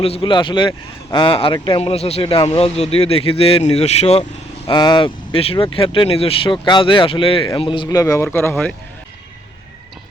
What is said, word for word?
অ্যাম্বুলেন্সগুলো আসলে আরেকটা অ্যাম্বুলেন্স আছে, এটা আমরা যদিও দেখি যে নিজস্ব বেশিরভাগ ক্ষেত্রে নিজস্ব কাজে আসলে অ্যাম্বুলেন্সগুলো ব্যবহার করা হয়।